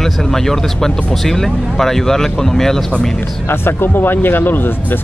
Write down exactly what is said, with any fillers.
el mayor descuento posible para ayudar a la economía de las familias. ¿Hasta cómo van llegando los descuentos?